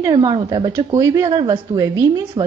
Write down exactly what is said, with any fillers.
निर्माण होता है बच्चों, कोई भी अगर वस्तु है, वी मीन्स